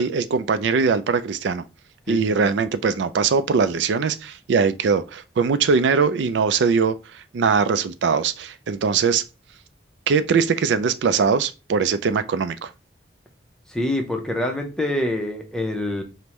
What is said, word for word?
el, el compañero ideal para Cristiano. Y realmente pues no pasó por las lesiones y ahí quedó. Fue mucho dinero y no se dio nada de resultados. Entonces, qué triste que sean desplazados por ese tema económico. Sí, porque realmente el,